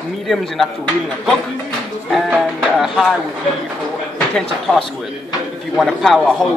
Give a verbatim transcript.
Medium is enough for wheeling a cook, and uh, high would be for intensive task work. If you want to power a whole